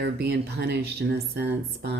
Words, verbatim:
They're being punished in a sense by